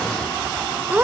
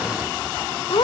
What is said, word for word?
(no speech)